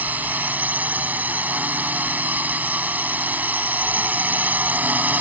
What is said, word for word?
(no speech)